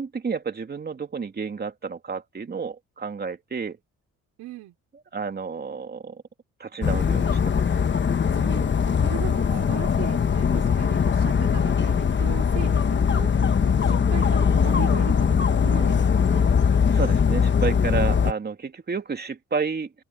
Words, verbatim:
本的にやっぱ自分のどこに原因があったのかっていうのを考えて、うん。あの、立ち直るようにしてます。それ、素晴らしい例ですね。今おっしゃった通り、整理すると、失敗から学んでいけるということですよね。そうですね、失敗から、あの、結局よく失敗